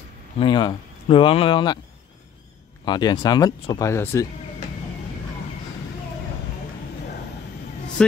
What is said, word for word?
那个瑞芳瑞芳站八点三分所拍的是。